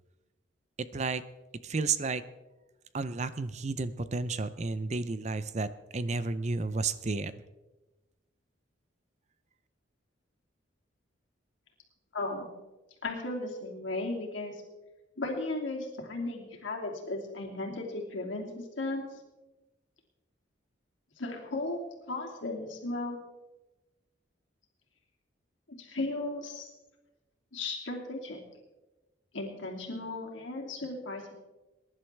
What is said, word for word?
It like it feels like unlocking hidden potential in daily life that I never knew was there. Oh, I feel the same way because by the understanding habits as identity driven systems, the whole process, well, it feels strategic, intentional, and surprisingly.